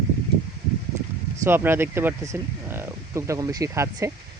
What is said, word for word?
So আপনারা দেখতে পারতেছেন টুকটা কম বেশি খাচ্ছে।